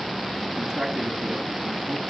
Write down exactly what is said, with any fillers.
contracting appeal.